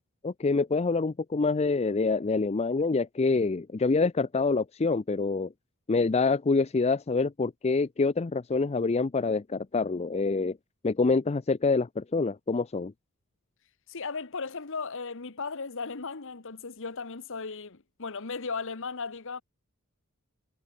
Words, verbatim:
Ok, ¿me puedes hablar un poco más de, de, de Alemania? Ya que yo había descartado la opción, pero me da curiosidad saber por qué, qué otras razones habrían para descartarlo. Eh, ¿me comentas acerca de las personas? ¿Cómo son? Sí, a ver, por ejemplo, eh, mi padre es de Alemania, entonces yo también soy, bueno, medio alemana, digamos.